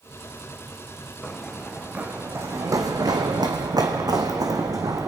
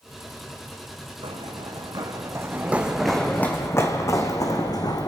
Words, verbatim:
(no speech)